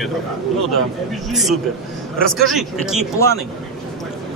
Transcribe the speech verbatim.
Ну да, супер. Расскажи, какие планы?